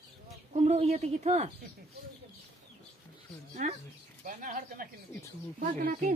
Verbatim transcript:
कुमरो ये तो किथो हां बाना हर कना किन बाना किन